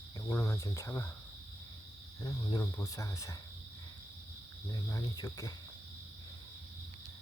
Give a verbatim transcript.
이걸로만 좀 잡아. 오늘은 못 싸서 내일 많이 줄게.